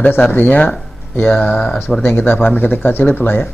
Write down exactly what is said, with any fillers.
Hadas artinya ya seperti yang kita pahami ketika kecil itulah ya.